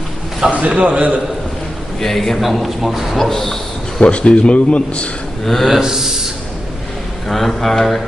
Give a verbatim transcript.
That's it though, really. Yeah, you get not much more to say. Watch these movements. Yes. Grand Pirate.